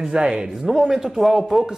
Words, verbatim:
aéreos. No momento atual, poucas